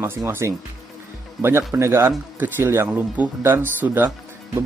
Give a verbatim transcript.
masing-masing. Banyak perniagaan kecil yang lumpuh dan sudah